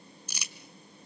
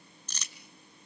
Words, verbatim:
(no speech)